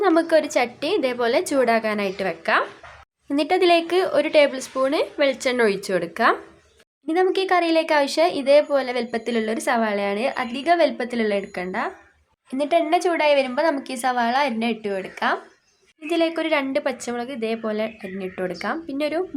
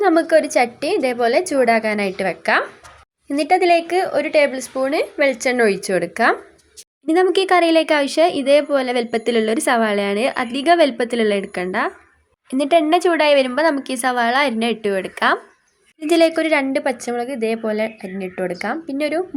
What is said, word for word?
നമുക്കൊരു ചട്ടി ഇതേപോലെ ചൂടാക്കാനായിട്ട് വെക്കാം. എന്നിട്ട് അതിലേക്ക് ഒരു ടേബിൾ സ്പൂണ് വെളിച്ചെണ്ണ ഒഴിച്ചു കൊടുക്കാം. ഇനി നമുക്ക് ഈ കറിയിലേക്ക് ആവശ്യം ഇതേപോലെ വലുപ്പത്തിലുള്ളൊരു സവാളയാണ്. അധികം വലുപ്പത്തിലുള്ള എടുക്കണ്ട. എന്നിട്ട് എണ്ണ ചൂടായി വരുമ്പോൾ നമുക്ക് ഈ സവാള അരിഞ്ഞിട്ട് കൊടുക്കാം. ഇതിലേക്കൊരു രണ്ട് പച്ചമുളക് ഇതേപോലെ അരിഞ്ഞിട്ട് കൊടുക്കാം. പിന്നെ ഒരു